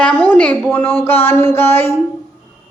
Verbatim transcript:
কেমনে বন গান গাই।